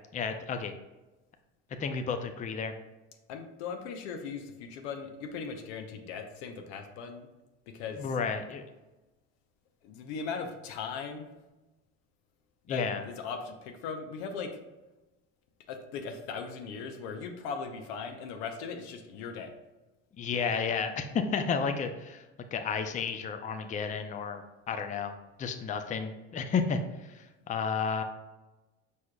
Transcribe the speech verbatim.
Yeah. Okay. I think we both agree there. I'm though I'm pretty sure if you use the future button, you're pretty much guaranteed death. Same with the past button, because right. the amount of time that yeah. this option pick from, we have like a, like a thousand years where you'd probably be fine, and the rest of it is just you're dead. Yeah, yeah, like a like an Ice Age or Armageddon, or I don't know, just nothing. uh.